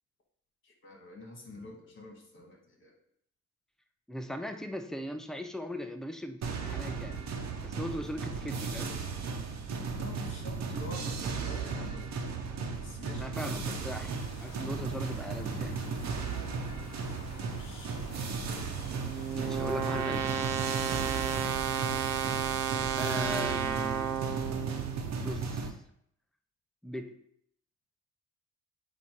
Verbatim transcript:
مش عارف لان حاسس ان لغه الاشاره مش هستخدمها كتير يعني. مش هستعملها كتير، بس يعني انا مش هعيش طول عمري بغش في الامتحانات يعني. بس لغه الاشاره كانت تفيدني فاهم. انا فاهمك بس حاسس ان لغه الاشاره تبقى اقل يعني. مش هقول لك على حاجه. بص بت